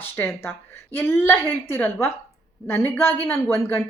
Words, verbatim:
ಅಷ್ಟೇ ಅಂತ ಎಲ್ಲ ಹೇಳ್ತೀರಲ್ವ. ನನಗಾಗಿ ನನಗೆ ಒಂದು ಗಂಟೆ